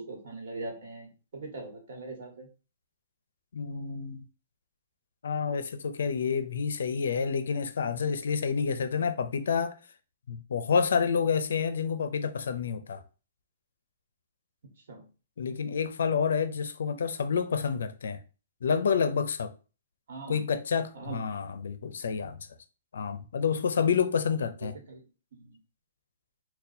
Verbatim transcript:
उसको खाने लग जाते हैं, पपीता हो सकता है मेरे हिसाब से। हम्म, हाँ वैसे तो खैर ये भी सही है, लेकिन इसका आंसर इसलिए सही नहीं कह सकते ना, पपीता बहुत सारे लोग ऐसे हैं जिनको पपीता पसंद नहीं होता। अच्छा। लेकिन एक फल और है जिसको मतलब सब लोग पसंद करते हैं, लगभग लगभग सब। कोई आम। कच्चा, आम। हाँ बिल्कुल सही आंसर, आम, मतलब उसको सभी लोग पसंद करते हैं। पपीता।